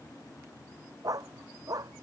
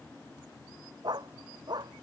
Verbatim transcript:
(no speech)